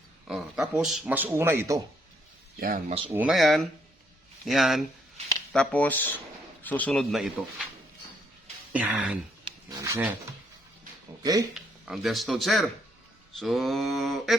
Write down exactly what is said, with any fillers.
Oh, tapos, mas una ito. Yan, mas una yan. Yan. Tapos, susunod na ito. Yan. Yan, sir. Okay? Understood, sir. So,